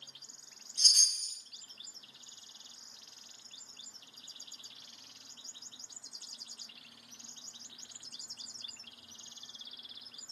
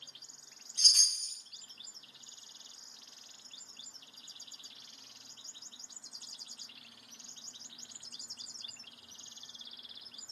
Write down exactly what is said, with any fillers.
(no speech)